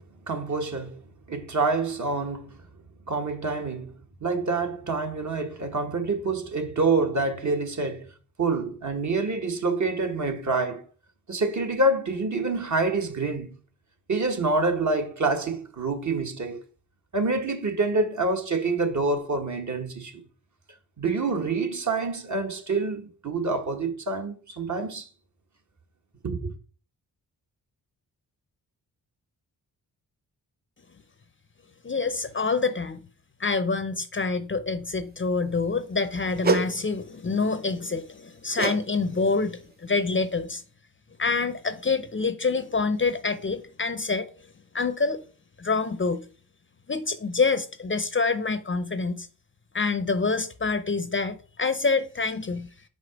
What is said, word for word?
Composure. It thrives on comic timing. Like that time, you know, it, I confidently pushed a door that clearly said pull and nearly dislocated my pride. The security guard didn't even hide his grin. He just nodded like classic rookie mistake. I immediately pretended I was checking the door for maintenance issue. Do you read signs and still do the opposite sign sometimes? Yes, all the time. I once tried to exit through a door that had a massive no exit sign in bold red letters. And a kid literally pointed at it and said, Uncle, wrong door, which just destroyed my confidence. And the worst part is that I said thank you